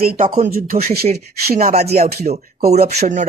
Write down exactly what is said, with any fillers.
এই তখন যুদ্ধ শেষের শিঙা বাজিয়া উঠিল। কৌরব সৈন্যরা